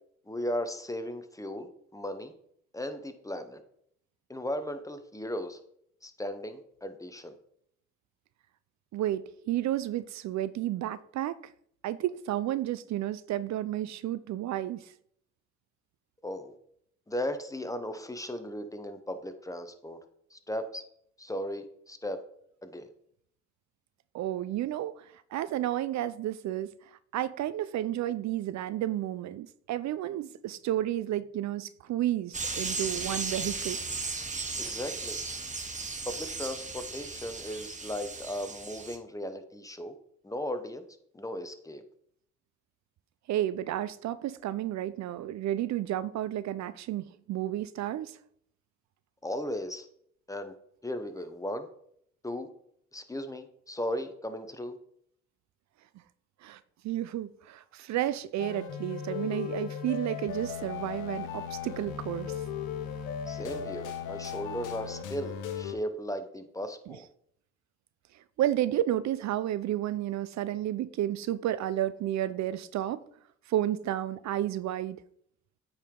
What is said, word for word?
We are saving fuel, money, and the planet. Environmental heroes standing addition. Wait, heroes with sweaty backpack? I think someone just, you know, stepped on my shoe twice. Oh, that's the unofficial greeting in public transport. Steps, sorry, step again. Oh, you know, as annoying as this is, I kind of enjoy these random moments. Everyone's story is like, you know, squeezed into one vehicle. Exactly. Public transportation is like a moving reality show. No audience, no escape. Hey, but our stop is coming right now. Ready to jump out like an action movie stars? Always. And here we go. One, two, excuse me, sorry, coming through. Phew. Fresh air at least. I mean, I, I feel like I just survived an obstacle course. Same here. My shoulders are still shaped like the bus bow. Well, did you notice how everyone, you know, suddenly became super alert near their stop? Phones down, eyes wide.